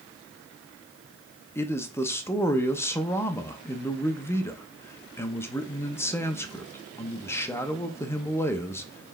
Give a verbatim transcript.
It is the story of Sarama in the Rig Veda and was written in Sanskrit under the shadow of the Himalayas